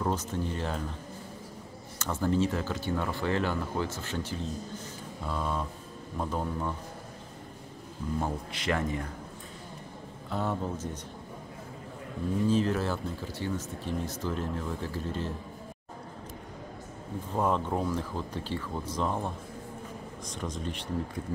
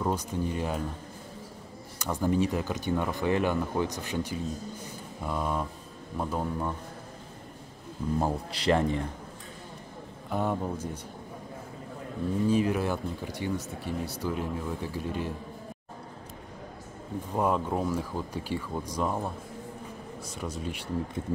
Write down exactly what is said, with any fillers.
Просто нереально. А знаменитая картина Рафаэля находится в Шантильи. Мадонна «Молчание». Обалдеть. Невероятные картины с такими историями в этой галерее. Два огромных вот таких вот зала с различными